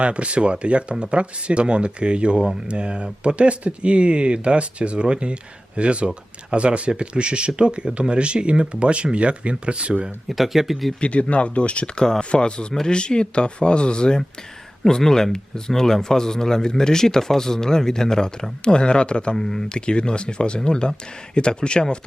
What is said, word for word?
має працювати. Як там на практиці, замовник його потестить і дасть зворотній зв'язок. А зараз я підключу щиток до мережі і ми побачимо, як він працює. І так, я під'єднав до щитка фазу з мережі та фазу з, ну, з нулем, з нулем, фазу з нулем від мережі та фазу з нулем від генератора. Ну, генератора там такі відносні фази нуль, да? І так, включаємо